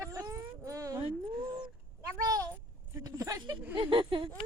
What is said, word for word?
Ano?